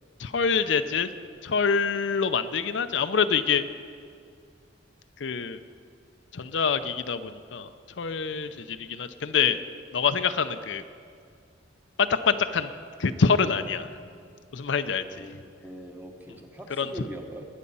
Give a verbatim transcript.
철 재질? 철로 만들긴 하지. 아무래도 이게 그 전자기기다 보니까 철 재질이긴 하지. 근데 너가 생각하는 그 반짝반짝한 그 철은 아니야. 무슨 말인지 알지? 음, 오케이. 그런 철.